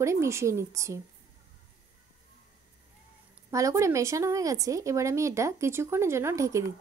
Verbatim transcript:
করে মিশিয়ে নিচ্ছি। ভালো করে মেশানো হয়ে গেছে, এবার আমি এটা কিছুক্ষণের জন্য ঢেকে দিচ্ছি।